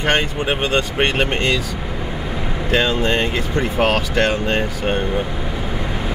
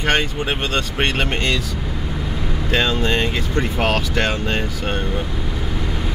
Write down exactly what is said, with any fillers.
k's, whatever the speed limit is down there. It gets pretty fast down there, so uh,